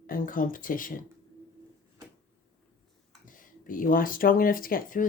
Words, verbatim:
and competition. But you are strong enough to get through